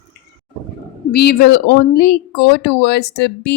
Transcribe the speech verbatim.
We will only go towards the beach